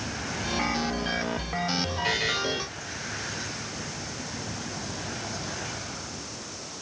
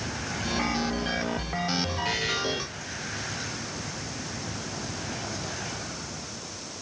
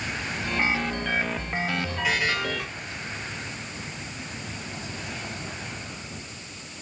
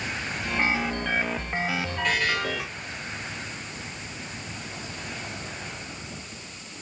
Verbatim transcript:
(no speech)